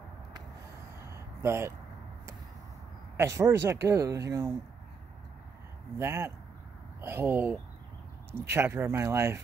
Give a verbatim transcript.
But as far as that goes, you know, that whole chapter of my life